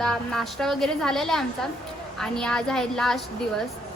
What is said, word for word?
नाश्ता वगैरे झालेला आहे आमचा आणि आज आहे लास्ट दिवस